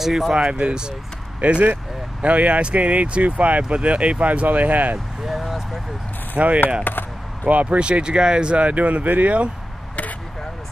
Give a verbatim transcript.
two five is. Is it? Yeah. Hell yeah, I skated eight two five, but the eight five is all they had. Yeah, no, that's perfect. Hell yeah. Well, I appreciate you guys uh, doing the video.